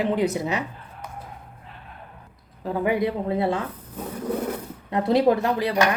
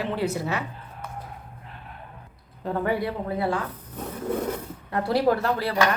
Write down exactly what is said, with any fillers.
மூடி வச்சுருங்க. நம்ம இடியாப்பம் புளிஞ்சிடலாம். நான் துணி போட்டு தான் புளிய போகிறேன்.